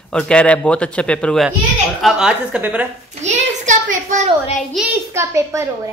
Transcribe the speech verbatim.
और कह रहा है बहुत अच्छा पेपर हुआ है। और अब आज इसका पेपर है, ये इसका पेपर हो रहा है, ये इसका पेपर हो रहा है।